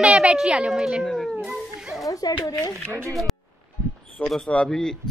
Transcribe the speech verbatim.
नया बैटरी आ लो मेरे लिए। सो दोस्तों अभी